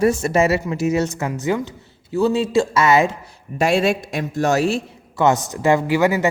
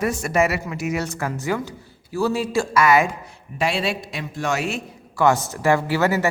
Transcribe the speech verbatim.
this direct materials consumed, you need to add direct employee cost. They have given in the